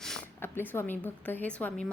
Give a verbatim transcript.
आपले स्वामी भक्त हे स्वामी